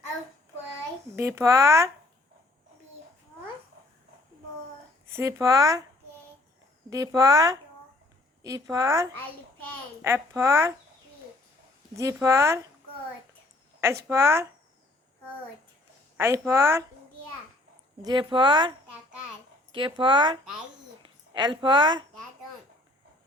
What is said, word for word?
B for C for D for E for F for G for H for I for J for K for L for